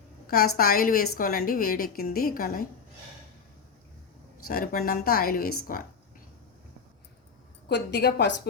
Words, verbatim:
కాస్త ఆయిల్ వేసుకోవాలండి. వేడెక్కింది కళాయి. సరిపడినంత ఆయిల్ వేసుకోవాలి. కొద్దిగా పసుపు